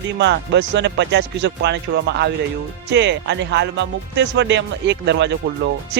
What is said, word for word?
નદીમાં બસો ને પચાસ ક્યુસેક પાણી છોડવામાં આવી રહ્યું છે અને હાલમાં મુક્તેશ્વર ડેમ એક દરવાજો ખુલ્લો છે।